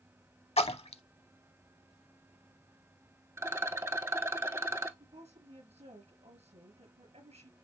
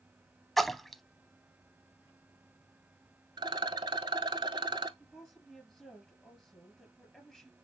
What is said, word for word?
It can also be observed also that for every sheep